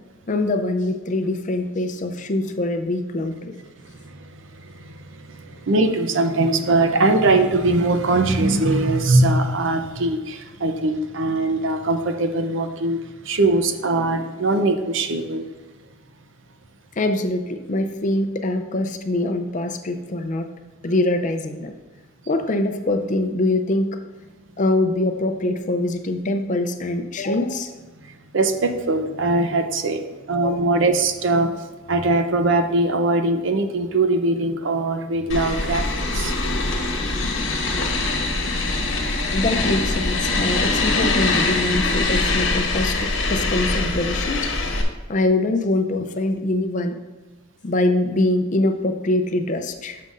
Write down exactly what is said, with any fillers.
I'm the one with three different pairs of shoes for a week long trip. Me too sometimes, but I'm trying to be more conscious. Layers uh, are key, I think, and uh, comfortable walking shoes are non-negotiable. Absolutely. My feet have cursed me on past trip for not prioritizing them. What kind of clothing do you think uh, would be appropriate for visiting temples and shrines? Respectful, I had say. Uh, modest uh, attire, probably avoiding anything too revealing or with loud graphics. That makes sense. Uh, it's important to be mindful of local cust- customs and traditions. I wouldn't want to offend anyone by being inappropriately dressed.